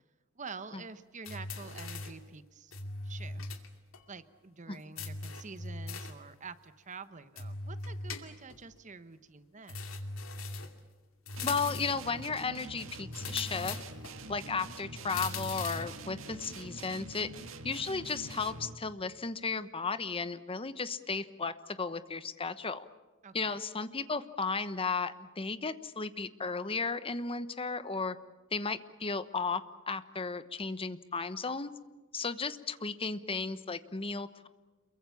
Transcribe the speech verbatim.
Well, if your natural energy peaks shift, like during different seasons or after traveling, though, what's a good way to adjust your routine then? Well, you know, when your energy peaks shift, like after travel or with the seasons, it usually just helps to listen to your body and really just stay flexible with your schedule. You know, Okay. some people find that they get sleepy earlier in winter or they might feel off after changing time zones. So just tweaking things like meal